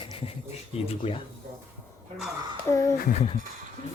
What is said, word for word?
이 누구야? 응.